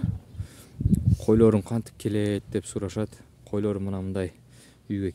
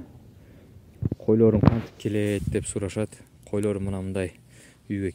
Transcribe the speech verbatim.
Койлорум кантип келет деп сурашат. Койлорум мына мындай үйгө